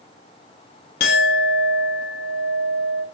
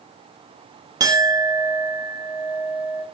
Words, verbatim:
(no speech)